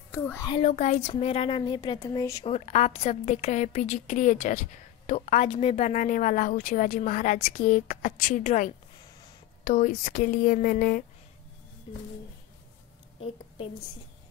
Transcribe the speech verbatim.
तो hello guys, मेरा नाम है प्रथमेश और आप सब देख रहे हैं पीजी क्रिएचर। तो आज मैं बनाने वाला हूँ शिवाजी महाराज की एक अच्छी ड्राइंग। तो इसके लिए मैंने एक पेंसिल